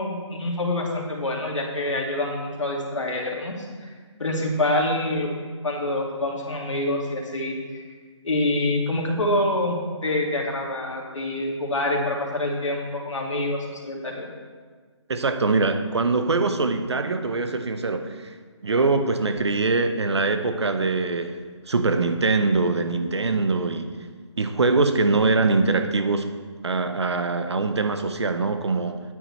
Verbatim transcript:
un hobby bastante bueno, ya que ayuda mucho a distraernos, principal cuando jugamos con amigos y así. ¿Y como qué juego te, te agrada a ti jugar y para pasar el tiempo con amigos o solitario? Exacto, mira, cuando juego solitario, te voy a ser sincero, yo pues me crié en la época de Super Nintendo, de Nintendo y, y juegos que no eran interactivos a, a- a un tema social, ¿no? Como